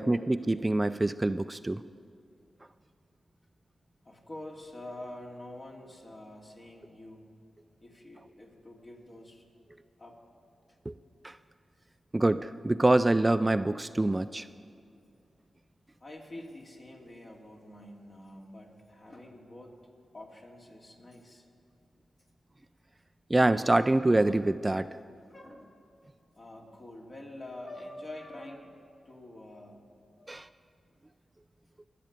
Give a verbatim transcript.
Definitely keeping my physical books too. Of course, uh, no one's uh, saying you if you if to give those up. Good, because I love my books too much. I feel the same way about mine, uh, but having both options is nice. Yeah, I'm starting to agree with that. Uh, cool. Well, uh, enjoy trying to uh,